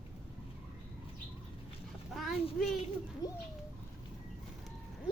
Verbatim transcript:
And we